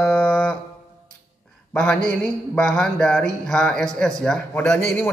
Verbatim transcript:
bahannya ini bahan dari H S S ya. Modelnya ini